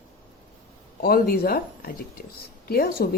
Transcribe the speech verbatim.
All these are adjectives. Clear? So we